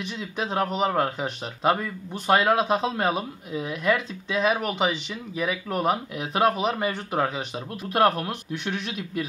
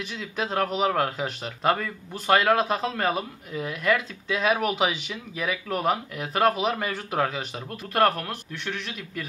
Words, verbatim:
dipte trafolar var arkadaşlar. Tabi bu sayılara takılmayalım. E, her tipte her voltaj için gerekli olan e, trafolar mevcuttur arkadaşlar. Bu, bu trafomuz düşürücü tip bir